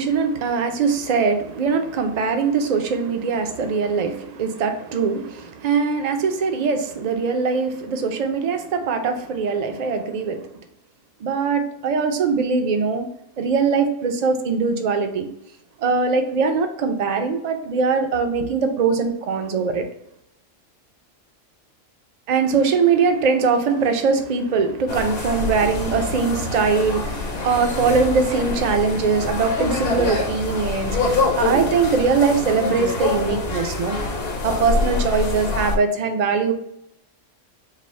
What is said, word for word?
Shouldn't, uh, as you said, we are not comparing the social media as the real life. Is that true? And as you said, yes, the real life, the social media is the part of real life. I agree with it. But I also believe, you know, real life preserves individuality. Uh, like we are not comparing, but we are uh, making the pros and cons over it. And social media trends often pressures people to conform, wearing a same style or following the same challenges, adopting similar opinions. I think real life celebrates the uniqueness, no? Our personal choices, habits, and value